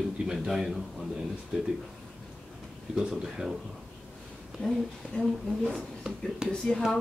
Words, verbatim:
He might die, you know, on the anesthetic because of the health. And, and, and you, you see how